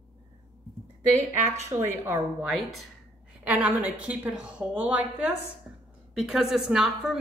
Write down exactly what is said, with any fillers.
They actually are white, and I'm gonna keep it whole like this because it's not for